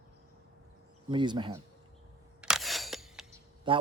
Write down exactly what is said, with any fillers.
I'm gonna use my hand.